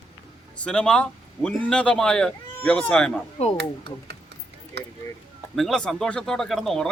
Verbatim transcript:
Cinema ഉന്നതമായ വ്യവസായമാണ്. നിങ്ങളെ സന്തോഷത്തോടെ കിടന്ന്